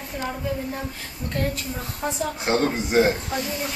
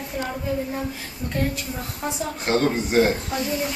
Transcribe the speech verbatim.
في العربية بأنها ما كانتش مرخصة. خدوك ازاي؟ خدوني